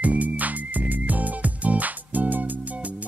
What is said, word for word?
(no speech)